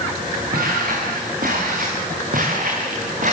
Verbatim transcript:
(no speech)